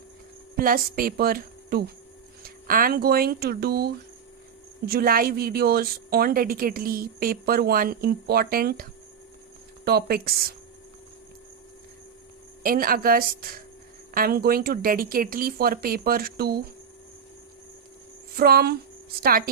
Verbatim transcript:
plus paper two. I am going to do July videos on dedicatedly paper one important topics. In August, I am going to dedicatedly for paper two from starting